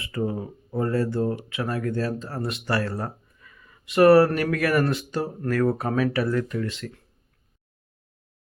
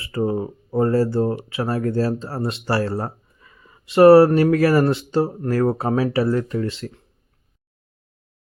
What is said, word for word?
ಅಷ್ಟು ಒಳ್ಳೆಯದು ಚೆನ್ನಾಗಿದೆ ಅಂತ ಅನ್ನಿಸ್ತಾ ಇಲ್ಲ. ಸೊ ನಿಮಗೇನು ಅನ್ನಿಸ್ತು ನೀವು ಕಮೆಂಟಲ್ಲಿ ತಿಳಿಸಿ.